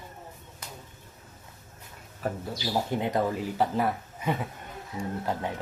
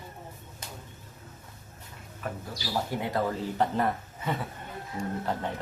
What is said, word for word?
Pag lumaki na ito, lilipad na. Lilipad na ito.